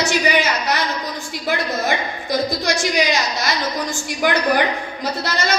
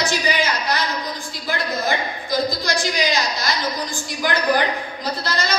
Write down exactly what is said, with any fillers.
वेळ आता नको नुसती बडबड, कर्तृत्वाची वेळ आता नको नुसती बडबड. मतदानाला